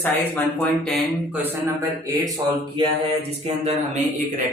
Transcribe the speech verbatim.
exercise one point ten question number eight solve किया है, जिसके अंदर हमें एक